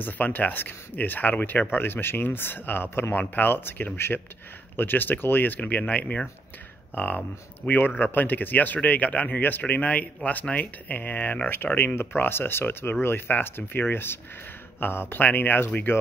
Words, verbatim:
is the fun task, is how do we tear apart these machines, uh, put them on pallets, get them shipped. Logistically, it's going to be a nightmare. Um, we ordered our plane tickets yesterday, got down here yesterday night, last night, and are starting the process, so it's really fast and furious, uh, planning as we go.